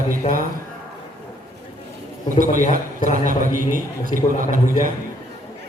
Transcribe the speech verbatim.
kita untuk melihat cerahnya pagi ini meskipun akan hujan.